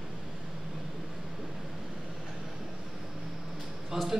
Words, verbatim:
First